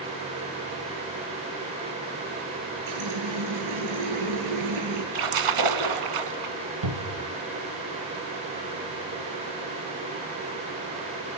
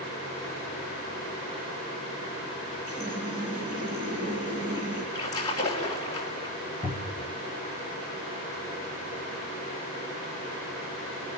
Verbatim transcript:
(no speech)